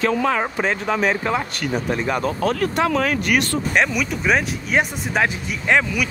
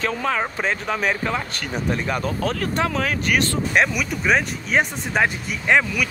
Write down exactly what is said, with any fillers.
que é o maior prédio da América Latina, tá ligado? Olha o tamanho disso, é muito grande e essa cidade aqui é muito